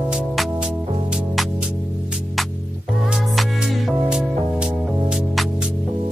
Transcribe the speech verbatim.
(no speech)